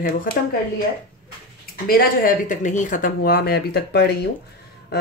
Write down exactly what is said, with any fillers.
है वो ख़त्म कर लिया है। मेरा जो है अभी तक नहीं ख़त्म हुआ, मैं अभी तक पढ़ रही हूँ।